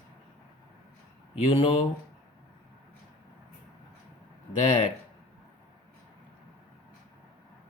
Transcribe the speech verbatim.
You know that